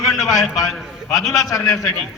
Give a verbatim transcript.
बाजूला सारण्यासाठी